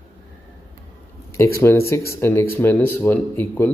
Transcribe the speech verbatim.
x minus six and x minus one equal